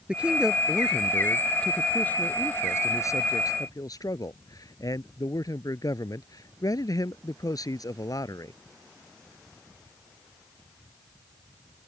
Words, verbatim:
The king of Württemberg took a personal interest in his subjects' uphill struggle, and the Württemberg government granted him the proceeds of a lottery.